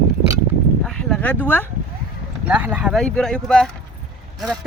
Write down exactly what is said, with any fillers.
احلى غدوه لاحلى حبايبي. رايكم بقى؟